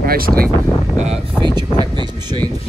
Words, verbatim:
Basically, uh, feature pack these machines